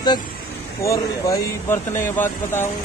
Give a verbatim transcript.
तक और भाई बरतने के बाद बताऊं